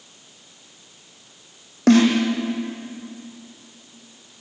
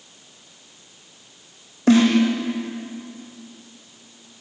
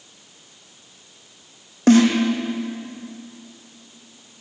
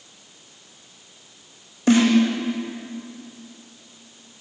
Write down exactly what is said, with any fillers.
(no speech)